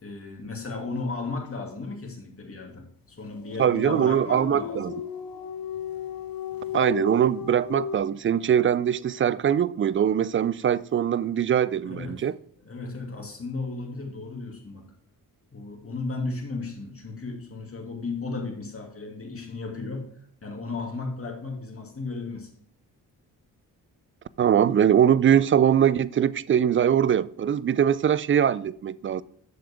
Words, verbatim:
E, mesela onu almak lazım değil mi kesinlikle bir yerden? Sonra bir yere Tabii canım, onu bırakmak mı almak lazım? lazım. Aynen, onu bırakmak lazım. Senin çevrende işte Serkan yok muydu? O mesela müsaitse ondan rica edelim Evet. bence. Evet, evet, aslında o olabilir. Doğru diyorsun bak. O- Onu ben düşünmemiştim. Çünkü sonuç olarak o, bir, o da bir misafir. Elinde işini yapıyor. Yani onu almak bırakmak bizim aslında görevimiz. Tamam. Yani onu düğün salonuna getirip işte imzayı orada yaparız. Bir de mesela şeyi halletmek lazım.